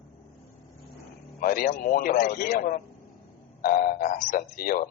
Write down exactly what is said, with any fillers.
மரியம் மூன்றாவது. ஹி அப்புறம் அஹ்சன் ஹி